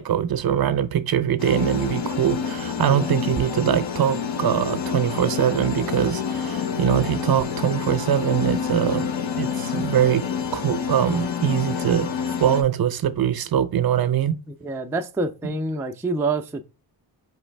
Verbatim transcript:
Go just a random picture of your day and then you'd be cool. I don't think you need to like talk uh, twenty-four seven, because you know, if you talk twenty-four seven, it's uh it's very cool, um easy to fall into a slippery slope. You know what I mean? Yeah, that's the thing. Like, she loves to